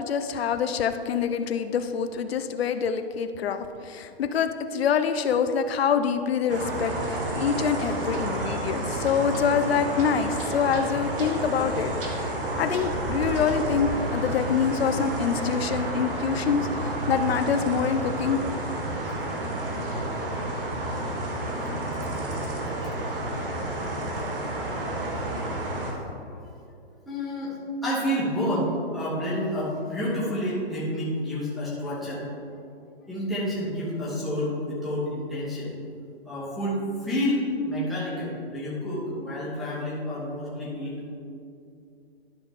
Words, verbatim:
just have the chef can they can treat the foods with just very delicate craft, because it really shows like how deeply they respect each and every ingredient. So it was like nice. So as you think about it, I think, do you really think that the techniques or some institution intuitions that matters more in cooking? I feel both uh, blend up beautifully. Technique gives a structure, intention gives a soul. Without intention, uh, food feel mechanical. Do you cook while traveling or mostly eat?